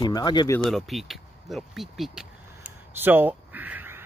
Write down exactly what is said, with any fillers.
I'll give you a little peek. Little peek peek. So